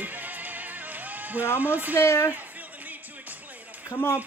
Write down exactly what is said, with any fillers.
We're almost there. Come on.